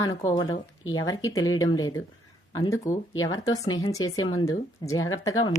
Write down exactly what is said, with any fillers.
అనుకోవాలో ఎవరికీ తెలియడం లేదు. అందుకు ఎవరితో స్నేహం చేసే ముందు జాగ్రత్తగా ఉండాలి.